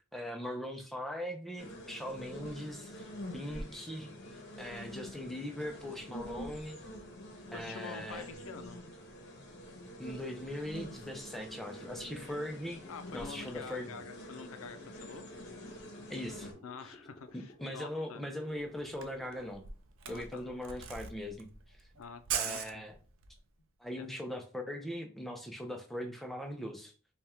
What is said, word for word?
É, Maroon five, Shawn Mendes, Pink, é, Justin Bieber, Post Malone, Post Malone tá em é, que ano? em dois mil e dezessete, eu acho. Assisti Fergie, Ah, foi não o assisti ano show que da a Fergie. Gaga, foi o ano que a Gaga cancelou? É isso. Ah, Mas eu não, nossa. mas eu não ia pro show da Gaga, não. Eu ia pelo do Maroon five mesmo. Ah, tá. É, aí o show da Fergie, nossa, o show da Fergie foi maravilhoso.